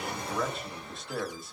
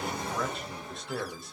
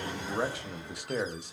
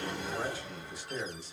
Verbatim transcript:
in the direction of the stairs.